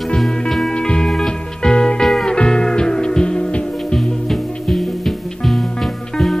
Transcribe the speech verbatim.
(no speech)